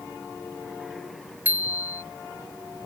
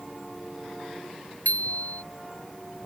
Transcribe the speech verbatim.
(no speech)